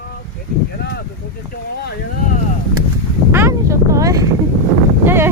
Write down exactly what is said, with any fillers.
À, thì chúng tôi